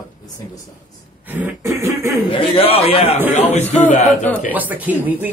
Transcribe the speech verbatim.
the single shots. There you go. Yeah, we always do that. Okay. What's the key? We, we